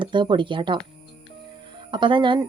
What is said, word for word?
എടുത്ത് പൊടിക്കാം കേട്ടോ. അപ്പോൾ അതാ ഞാൻ